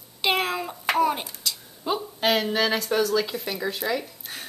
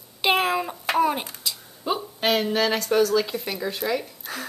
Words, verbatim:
down on it. Ooh, and then I suppose lick your fingers, right?